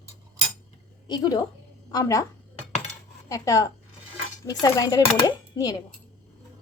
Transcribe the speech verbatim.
এগুলো আমরা একটা মিক্সার গ্রাইন্ডারে বলে নিয়ে নেব।